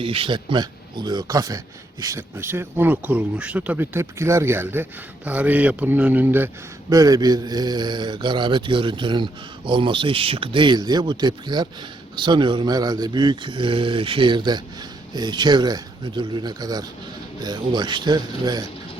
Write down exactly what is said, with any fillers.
işletme oluyor, kafe işletmesi. Onu kurulmuştu. Tabii tepkiler geldi. Tarihi yapının önünde böyle bir e, garabet görüntünün olması hiç şık değil diye bu tepkiler sanıyorum herhalde büyük e, şehirde e, çevre müdürlüğüne kadar e, ulaştı ve